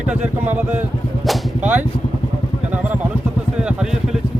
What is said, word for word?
এটা যেরকম আমাদের পাই কেন আমরা মানুষ তো হারিয়ে ফেলেছি।